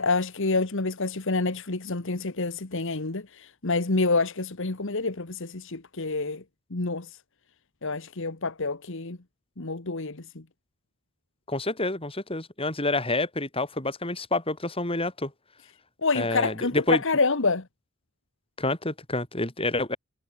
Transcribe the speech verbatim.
Acho que a última vez que eu assisti foi na Netflix, eu não tenho certeza se tem ainda. Mas, meu, eu acho que eu super recomendaria pra você assistir, porque, nossa, eu acho que é um papel que moldou ele, assim. Com certeza, com certeza. E antes ele era rapper e tal, foi basicamente esse papel que transformou ele em ator. Pô, e o cara É, de- canta pra depois caramba. canta, canta. Ele era,